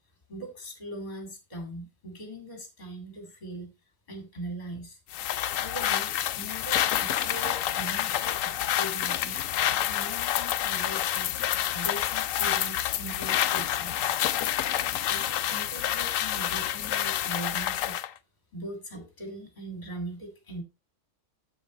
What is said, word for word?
Books slow us down, giving us time to feel and analyze. However, never consider initial experiences, meaning relationship, breaking feelings into patience. Interpreting deepen with awareness of both subtle and dramatic